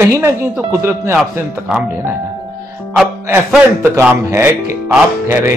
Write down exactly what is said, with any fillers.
कहीं ना कहीं तो कुदरत ने आपसे इंतकाम लेना है ना। अब ऐसा इंतकाम है कि आप कह रहे